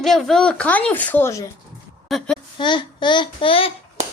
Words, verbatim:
Де великанів схоже.